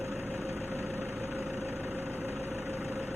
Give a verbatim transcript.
(no speech)